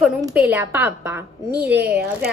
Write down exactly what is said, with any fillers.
con un pelapapa, ni idea, o sea.